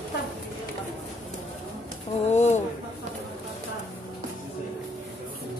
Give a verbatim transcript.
โอ้